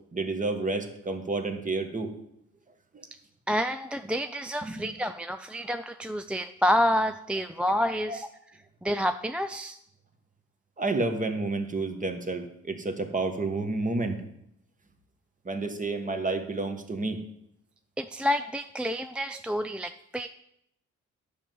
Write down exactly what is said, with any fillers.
They deserve rest, comfort, and care too. And they deserve freedom, you know, freedom to choose their path, their voice, their happiness. I love when women choose themselves. It's such a powerful mo- moment when they say, "My life belongs to me." It's like they claim their story, like pick.